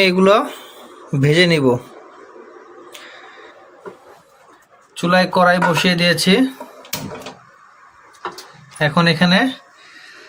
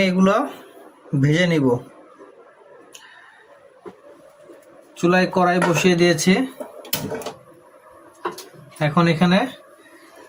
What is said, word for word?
এগুলো ভেজে নিব। চুলায় কড়াই বসিয়ে দিয়েছি। এখন এখানে